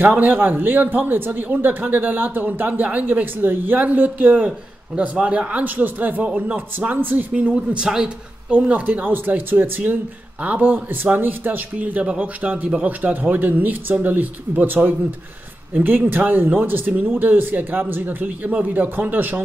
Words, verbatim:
kamen heran Leon Pomnitz an die Unterkante der Latte und dann der eingewechselte Jan Lüttke. Und das war der Anschlusstreffer und noch zwanzig Minuten Zeit, um noch den Ausgleich zu erzielen. Aber es war nicht das Spiel der Barockstadt. Die Barockstadt heute nicht sonderlich überzeugend. Im Gegenteil, neunzigste Minute, es ergaben sich natürlich immer wieder Konterchancen.